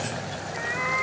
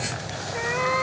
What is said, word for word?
(no speech)